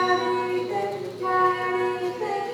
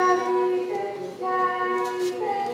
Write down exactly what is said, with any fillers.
(no speech)